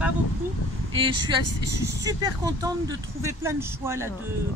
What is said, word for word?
Pas beaucoup. Et je suis, assez, je suis super contente de trouver plein de choix là de.